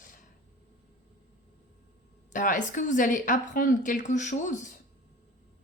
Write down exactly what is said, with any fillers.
Alors, est-ce que vous allez apprendre quelque chose?